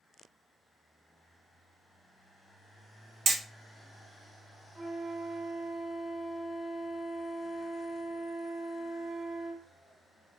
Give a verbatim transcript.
(no speech)